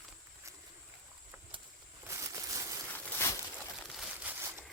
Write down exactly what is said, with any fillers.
(no speech)